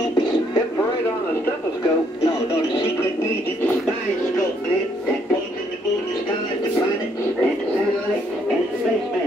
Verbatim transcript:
Infrared on the stethoscope? No, no, the secret agent spy scope, man. That points in the moon, the stars, the planets, and the satellites, and the spaceman.